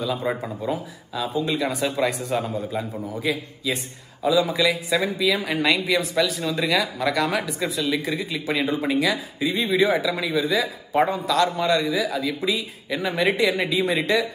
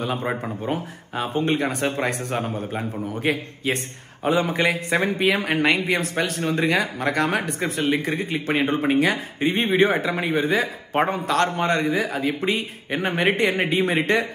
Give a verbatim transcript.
அதெல்லாம் ப்ரொவைட் பண்ண போறோம். பொங்கலுக்கான சர்ப்ரைசஸ் நம்ம அதை பிளான் பண்ணுவோம். ஓகே, எஸ், அவ்வளவுதான் மக்களே. Seven PM and nine PM spells வந்துருங்க. மறக்காம டிஸ்கிரிப்ஷன் லிங்க் இருக்கு, கிளிக் பண்ணி என்ரோல் பண்ணீங்க. ரிவ்யூ வீடியோ எட்டரை மணிக்கு வருது. படம் தாறுமாறா இருக்குது. அது எப்படி, என்ன மெரிட் என்ன டிமெரிட்